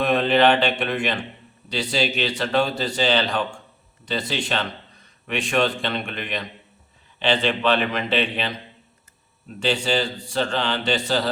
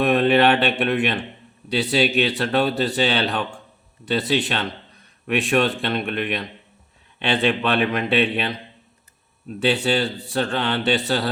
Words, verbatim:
Lirard conclusion. This is कि सडोक this is Alhok decision which shows conclusion. As a parliamentarian, this is uh, this. Uh,